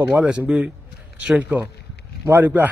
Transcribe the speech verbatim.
mo wá bẹ̀rẹ̀ sí gbé strange call mo wá rí pé